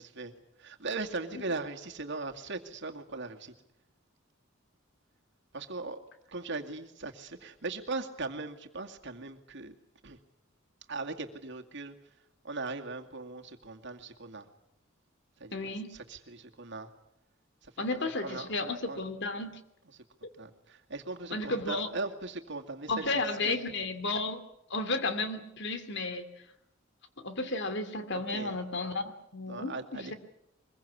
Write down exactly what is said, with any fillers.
satisfait. Mais, mais ça veut dire que la réussite, c'est non abstrait. C'est ça donc quoi la réussite. Parce que, comme tu as dit, satisfait. Mais je pense quand même, je pense quand même que, avec un peu de recul, on arrive à un point où on se contente de ce qu'on a. C'est-à-dire oui. satisfait de ce qu'on a. On n'est pas satisfait, on, on, on se contente. On se contente. Est-ce qu'on peut se contenter? Bon, on peut se contenter. On fait avec, mais bon, on veut quand même plus, mais on peut faire avec ça quand même en attendant. Non, à, à,